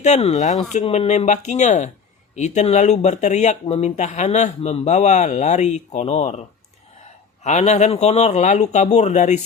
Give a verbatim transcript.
Ethan langsung menembakinya. Ethan lalu berteriak meminta Hannah membawa lari Connor. Hannah dan Connor lalu kabur dari